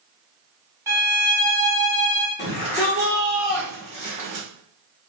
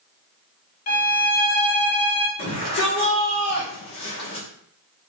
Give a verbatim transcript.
Come on!